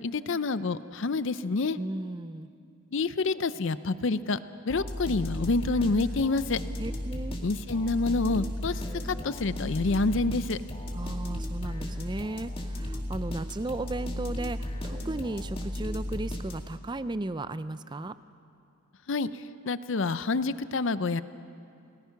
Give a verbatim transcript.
ゆで卵、ハムですうね。ん。リーフレタスやパプリカ、ブロッコリーはお弁当に向いています。へえ。新鮮なものを糖質カットするとより安全です。ああ、そうなんですね。あの夏のお弁当で特に食中毒リスクが高いメニューはありますか？はい、夏は半熟卵や